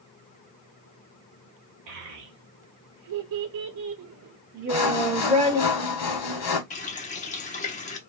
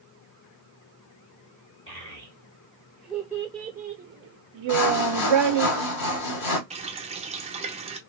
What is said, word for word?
You're running.